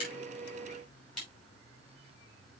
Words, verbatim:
(no speech)